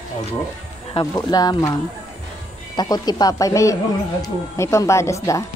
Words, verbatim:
Habo. Habo lamang. Takot ki Papay. May, may pambadas da.